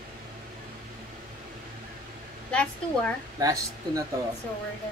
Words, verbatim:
Last two ah. Last two na to. So we're gonna